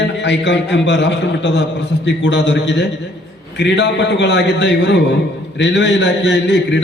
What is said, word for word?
Icon ಎಂಬ ರಾಷ್ಟ್ರಮಟ್ಟದ ಪ್ರಶಸ್ತಿ ಕೂಡ ದೊರಕಿದೆ. ಕ್ರೀಡಾಪಟುಗಳಾಗಿದ್ದ ಇವರು ರೈಲ್ವೆ ಇಲಾಖೆಯಲ್ಲಿ ಕ್ರೀಡಾ